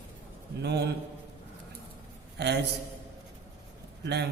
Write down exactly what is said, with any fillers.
known as lamp.